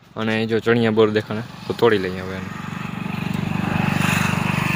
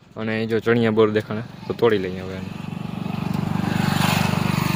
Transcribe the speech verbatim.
અને જો ચણિયા બોર દેખાણે તો તોડી લઈએ હવે.